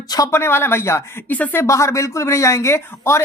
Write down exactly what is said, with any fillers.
छपने वाला भैया, इससे बाहर बिल्कुल भी नहीं जाएंगे। और